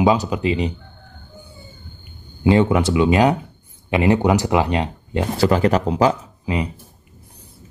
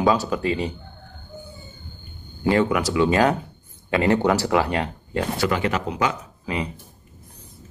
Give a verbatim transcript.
kembang seperti ini. Ini ukuran sebelumnya dan ini ukuran setelahnya ya. Setelah kita pompa nih,